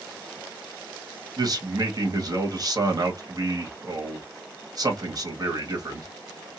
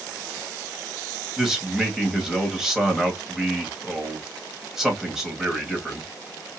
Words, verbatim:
This making his eldest son out to be, oh, something so very different.